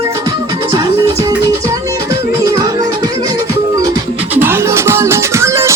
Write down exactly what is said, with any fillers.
জানি জানি জানি তুমি আমার প্রেমের ফুল, ভালো বলো বলো